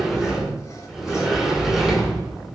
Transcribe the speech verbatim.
(no speech)